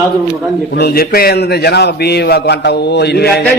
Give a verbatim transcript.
నువ్వు చెప్పే జనాభా బి అంటావు